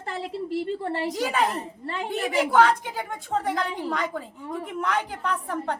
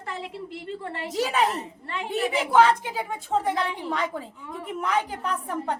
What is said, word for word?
लेकिन बीबी को नहीं जी नहीं नहीं बीबी को आज के डेट में छोड़ देगा लेकिन माँ को नहीं, क्योंकि माँ के पास संपत्ति